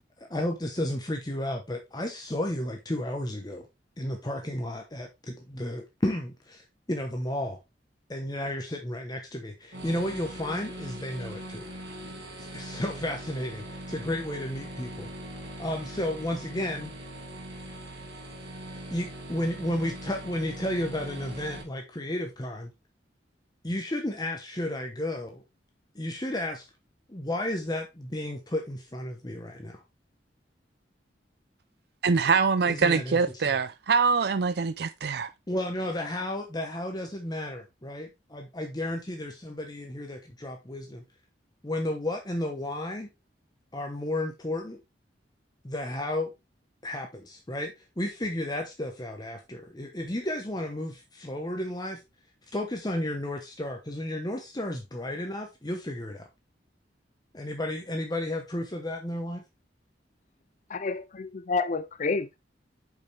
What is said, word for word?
I hope this doesn't freak you out, but I saw you like two hours ago in the parking lot at the, the you know, the mall. And now you're sitting right next to me. You know what you'll find is they know it too. It's so fascinating. It's a great way to meet people. Um, so once again, you when when we t- when you tell you about an event like Creative Con, you shouldn't ask, should I go? You should ask, why is that being put in front of me right now? And how am I Isn't going to that get interesting? there? How am I going to get there? Well, no, the how the how doesn't matter, right? I, I guarantee there's somebody in here that could drop wisdom. When the what and the why are more important, the how happens, right? We figure that stuff out after. If, if you guys want to move forward in life, focus on your North Star, because when your North Star is bright enough, you'll figure it out. Anybody anybody have proof of that in their life? I have proof of that with Creative.